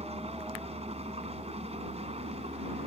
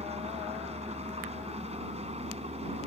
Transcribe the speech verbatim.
(no speech)